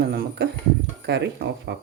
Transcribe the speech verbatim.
നമുക്ക് കറി ഓഫാക്കാം.